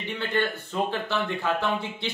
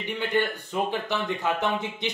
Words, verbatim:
material show करता हूँ, दिखाता हूँ कि किस